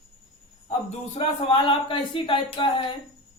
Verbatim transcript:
अब दूसरा सवाल आपका इसी टाइप का है